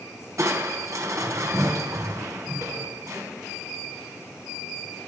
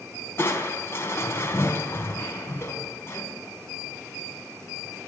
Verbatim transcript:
(no speech)